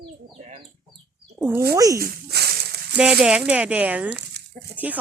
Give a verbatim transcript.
อุ้ยแดงแดงแดงที่